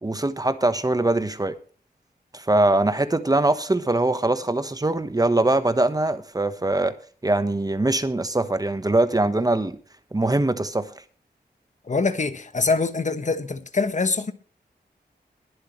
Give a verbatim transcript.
ووصلت حتى على الشغل بدري شويه. فانا حته اللي انا افصل، فاللي هو خلاص خلصت شغل يلا بقى بدأنا في في يعني ميشن السفر، يعني دلوقتي عندنا ال- مهمة السفر. بقول لك ايه، اصل أنا بص، انت انت انت بتتكلم في العين السخنه.